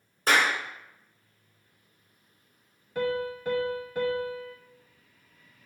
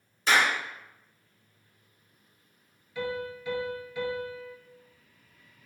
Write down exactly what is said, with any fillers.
(no speech)